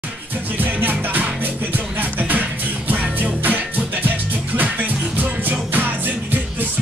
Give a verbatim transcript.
Cause you ain't have to hop it, you don't have to hit. Grab your cat with the extra clip and close your eyes and hit the